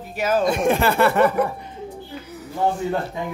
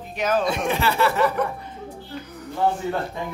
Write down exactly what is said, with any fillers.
क्या हो?